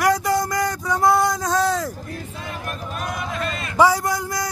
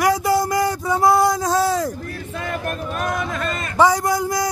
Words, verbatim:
वेदों में प्रमाण है, बाइबल में